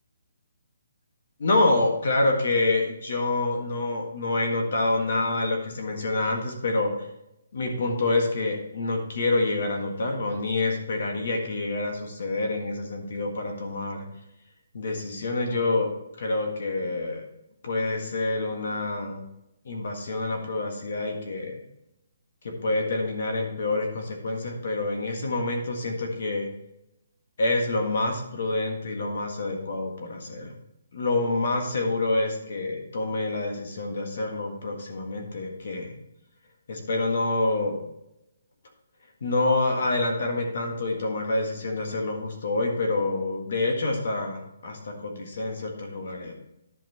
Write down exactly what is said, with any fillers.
No, claro que yo no, no he notado nada de lo que se menciona antes, pero mi punto es que no quiero llegar a notarlo, ni esperaría que llegara a suceder en ese sentido para tomar decisiones. Yo creo que puede ser una invasión a la privacidad y que, que puede terminar en peores consecuencias, pero en ese momento siento que es lo más prudente y lo más adecuado por hacer. Lo más seguro es que tome la decisión de hacerlo próximamente, que espero no, no adelantarme tanto y tomar la decisión de hacerlo justo hoy, pero de hecho hasta, hasta coticé en ciertos lugares.